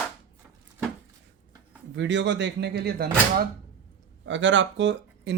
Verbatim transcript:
Video को देखने के लिए धन्यवाद। अगर आपको